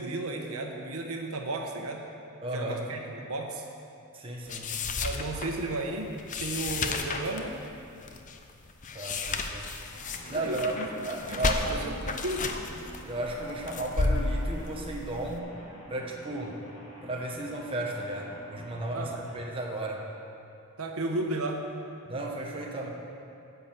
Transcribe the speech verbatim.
Vila aí, tá ligado? O Vila tem luta boxe, tá ligado? Que é basquete, boxe. Sim, sim. Mas não sei se ele vai ir. Tem o... Não, eu, eu, eu, eu acho que eu vou chamar o Parolito e o Poseidon pra, tipo, pra ver se eles não fecham, tá ligado? Vou mandar uma mensagem pra eles agora. Tá, criou o grupo dele lá. Não, fechou então.